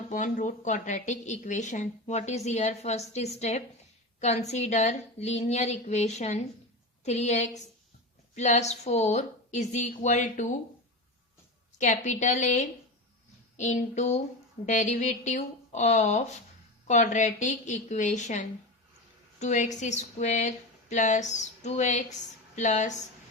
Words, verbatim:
upon root quadratic equation. What is here? First step, consider linear equation three x plus four is equal to capital A into derivative of quadratic equation two x square plus two x plus